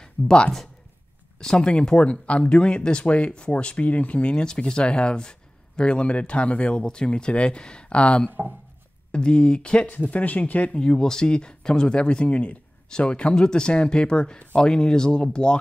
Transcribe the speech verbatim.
But something important, I'm doing it this way for speed and convenience because I have very limited time available to me today. Um, the kit, the finishing kit, you will see comes with everything you need. So it comes with the sandpaper. All you need is a little block